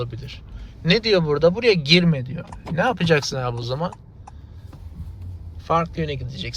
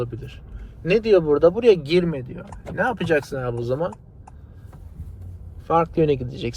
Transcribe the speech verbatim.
olabilir. Ne diyor burada? Buraya girme diyor. Ne yapacaksın abi o zaman? Farklı yöne gideceksin.